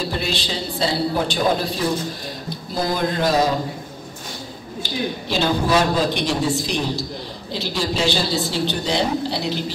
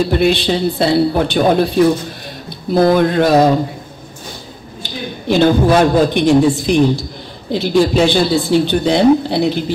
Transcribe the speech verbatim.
Preparations and what you, all of you more, uh, you know, who are working in this field. It will be a pleasure listening to them, and it will be